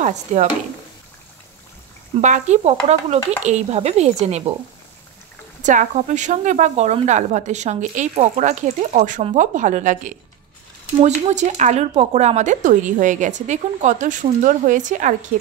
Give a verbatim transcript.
ভাজতে হবে। বাকি পকোড়াগুলোকে এইভাবে ভেজে নেব। চা কফির সঙ্গে বা গরম ডাল ভাতের সঙ্গে এই পকোড়া খেতে অসম্ভব ভালো লাগে। মুচমুচে আলুর পকোড়া আমাদের তৈরি হয়ে গেছে। দেখুন কত সুন্দর হয়েছে আর খেতে